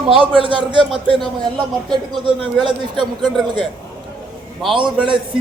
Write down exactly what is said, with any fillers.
ಮಾವು ಬೆಳೆಗಾರರಿಗೆ ಮತ್ತೆ ನಮ್ಮ ಎಲ್ಲ ಮಾರ್ಕೆಟ್ಗಳಿಗೂ ನಾವು ಹೇಳೋದಿಷ್ಟ ಮುಖಂಡರುಗಳಿಗೆ ಮಾವು ಬೆಳೆ